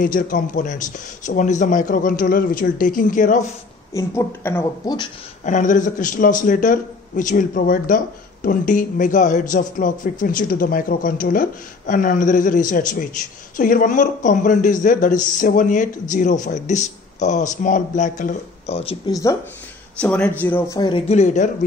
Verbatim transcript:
major components. So one is the microcontroller, which will taking care of input and output, and another is the crystal oscillator, which will provide the twenty megahertz of clock frequency to the microcontroller, and another is a reset switch. So here one more component is there, that is seven eight zero five. This uh, small black color uh, chip is the seven eight zero five regulator, which